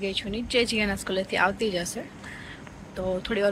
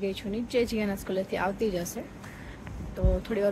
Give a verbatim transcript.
ગઈ છું નીચે, જીયાના સ્કૂલેથી આવતી જ હશે તો થોડી વાર